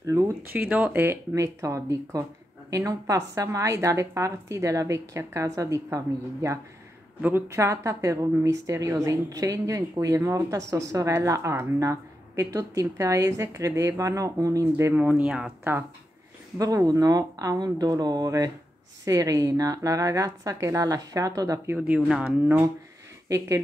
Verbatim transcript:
lucido e metodico e non passa mai dalle parti della vecchia casa di famiglia, bruciata per un misterioso incendio in cui è morta sua sorella Anna, che tutti in paese credevano un'indemoniata. Bruno ha un dolore. Serena, la ragazza che l'ha lasciato da più di un anno e che